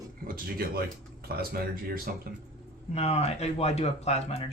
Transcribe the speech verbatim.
What, did you get like plasma energy or something? No, I, well, I do have plasma energy.